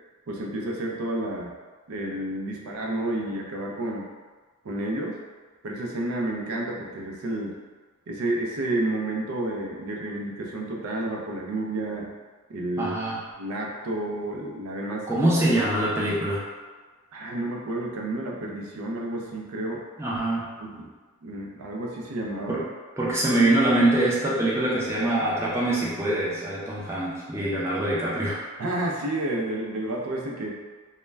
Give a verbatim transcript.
pues empieza a hacer toda la, el disparar, ¿no? Y acabar con, con ellos. Pero esa escena me encanta porque es el, ese, ese momento de, de reivindicación total bajo la lluvia, el, el acto, la demás. ¿Cómo se llama la película? Ay, no me acuerdo, El Camino de la Perdición, algo así, creo. Ajá. Algo así se llamaba. Por, porque se me vino a la mente esta película que se llama Atrápame si puedes, de Tom Hanks y Leonardo DiCaprio. Ah, sí, del, del vato este que